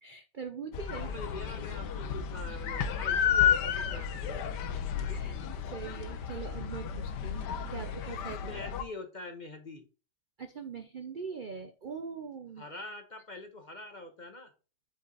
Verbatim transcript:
तरबूजी है। चलो अब मैं पूछती हूँ, क्या आपको पता है क्या? मेहंदी होता है, मेहंदी। अच्छा मेहंदी है, ओह! हरा आटा पहले तो हरा-हरा होता है ना?